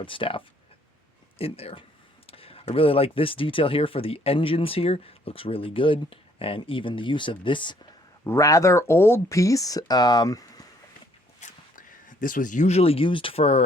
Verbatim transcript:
staff in there. I really like this detail here for the engines here. Looks really good. And even the use of this rather old piece. Um, this was usually used for